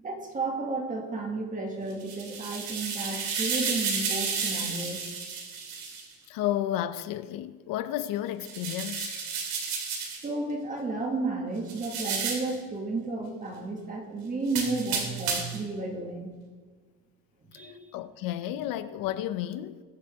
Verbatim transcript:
Let's talk about the family pressure because I think that's huge in both scenarios. Oh, absolutely. What was your experience? So, with our love marriage, the pressure was proving to our families that we knew what uh, we were doing. Okay, like what do you mean?